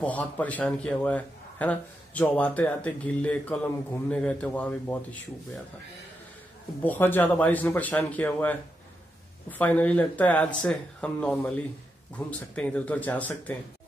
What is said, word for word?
बहुत परेशान किया हुआ है है ना। जब आते आते गिल्ले कलम घूमने गए थे वहां भी बहुत इश्यू हो गया था, बहुत ज्यादा बारिश ने परेशान किया हुआ है। फाइनली लगता है आज से हम नॉर्मली घूम सकते हैं, इधर उधर जा सकते हैं।